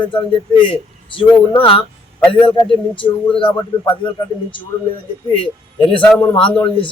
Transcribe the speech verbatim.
అని చెప్పి జీవో ఉన్నా పదివేల కంటే మించి ఇవ్వకూడదు కాబట్టి మేము పదివేల కంటే మించి ఇవ్వడం లేదని చెప్పి ఎన్నిసార్లు మనం ఆందోళన చేసి